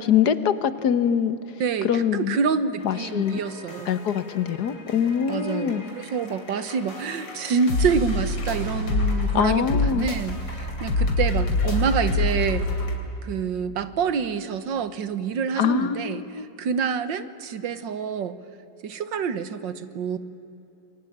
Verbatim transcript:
빈대떡 같은 네. 약간 그런 그런 맛이 느낌이었어요. 날 것 같은데요. 맞아요. 오. 그래서 막 맛이 막 '진짜 이건 맛있다.' 이런 거라기보다는 아. 그냥 그때 막 엄마가 이제 그 맞벌이셔서 계속 일을 아. 하셨는데 그날은 집에서 이제 휴가를 내셔 가지고